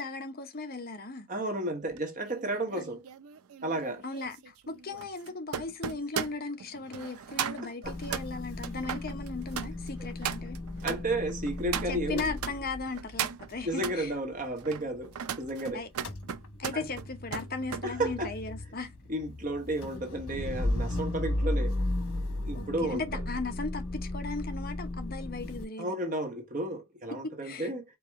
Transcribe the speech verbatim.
తాగడం కోసమే వెళ్ళారా? అవునండి, అంతే. జస్ట్ అంటే తిరగడం కోసం అలాగా. అవునా? ముఖ్యంగా ఎందుకు బాయ్స్ ఇంట్లో ఉండడానికి ఇష్టపడరు? ఎప్పుడు కూడా బయటికి వెళ్ళాలంటారు. దాని వెనక ఏమన్నా ఉంటుందా సీక్రెట్ లాంటివి? అంటే సీక్రెట్ కానీ చెప్పినా అర్థం కాదు అంటారు. లేకపోతే నిజంగానే అర్థం కాదు నిజంగానే. అయితే చెప్పి ఇప్పుడు అర్థం చేసుకోవడానికి నేను ట్రై చేస్తా. ఇంట్లో ఉంటే ఏముంటదండి, నస ఉంటది ఇంట్లోనే. ఇప్పుడు అంటే ఆ నసం తప్పించుకోవడానికి అన్నమాట అబ్బాయిలు బయటకు తిరిగి. అవునండి, అవును. ఇప్పుడు ఎలా ఉంటదంటే